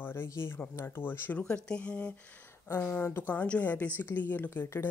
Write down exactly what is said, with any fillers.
और ये हम अपना टूर शुरू करते हैं। दुकान जो है बेसिकली ये लोकेटेड है